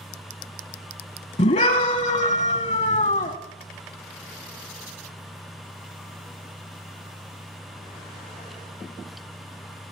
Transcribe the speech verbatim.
(no speech)